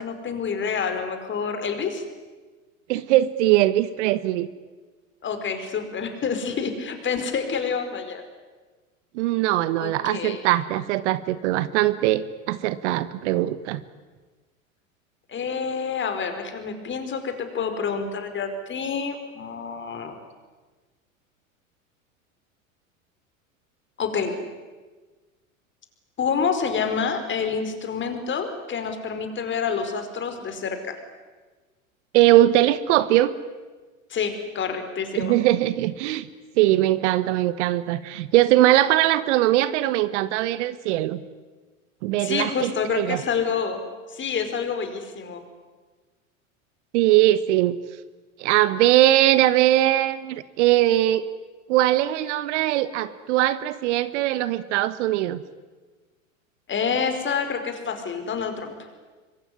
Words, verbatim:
No tengo idea, a lo mejor Elvis. Sí, Elvis Presley. Ok, súper. Sí, pensé que le iba a fallar. No, no, la Ok. acertaste, acertaste. Fue bastante acertada tu pregunta. Eh, a ver, déjame, pienso que te puedo preguntar yo a ti. Mm, Ok, ¿cómo se llama el instrumento que nos permite ver a los astros de cerca? Eh, un telescopio. Sí, correctísimo. Sí, me encanta, me encanta. Yo soy mala para la astronomía, pero me encanta ver el cielo, ver Sí, las justo, creo que es estrellas. algo, sí, es algo bellísimo. Sí, sí. A ver, a ver, eh, ¿cuál es el nombre del actual presidente de los Estados Unidos? Esa creo que es fácil, Donald Trump.